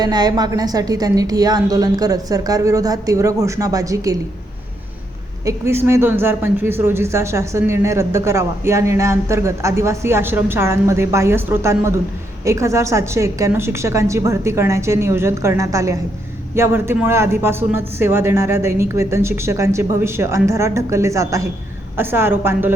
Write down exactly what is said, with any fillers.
न्याय मागण्यासाठी त्यांनी ठिय्या आंदोलन करत सरकारविरोधात तीव्र घोषणाबाजी केली. एकवीस मे दोन हजार पंचवीस रोजीचा शासन निर्णय रद्द करावा. या निर्णयाअंतर्गत आदिवासी आश्रमशाळांमध्ये बाह्य स्रोतांमधून एक हजार सातशे एक्क्याण्णव शिक्षकांची भरती करण्याचे नियोजन करण्यात आले आहे. या भरतीमुळे आधीपासूनच सेवा देणाऱ्या दैनिक वेतन शिक्षकांचे भविष्य अंधारात ढकलले जात आहे, असा आरोप आंदोलन